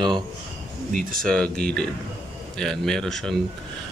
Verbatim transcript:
dito sa gilid. Ayan, meron siyang